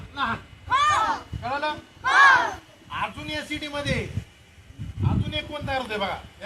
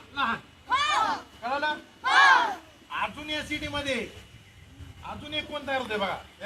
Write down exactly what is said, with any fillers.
लहान कळलं. अजून या सिटी मध्ये अजून एक कोण तयार होते बघा.